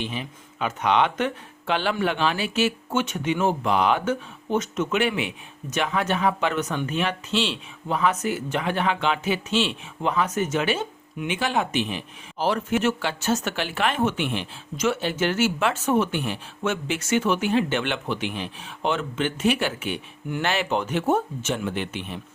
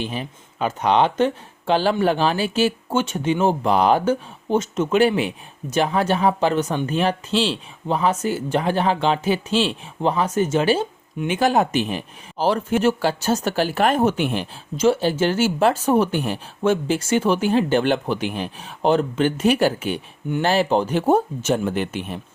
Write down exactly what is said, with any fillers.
हैं, अर्थात कलम लगाने के कुछ दिनों बाद उस टुकड़े में जहाँ जहाँ पर्व संधियाँ थीं, वहाँ से जहाँ जहाँ गांठें थीं, वहाँ से जड़ें निकल आती हैं और फिर जो कक्षस्थ कलिकाएं होती हैं, जो एक्सिलरी बड्स होती हैं, वह विकसित होती हैं, डेवलप होती हैं और वृद्धि करके नए पौधे को जन्म देती हैं।